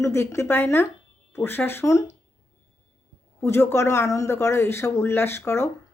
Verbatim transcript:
দেখতে পায় না। প্রশাসন পুজো করো, আনন্দ করো, এইসব উল্লাস করো,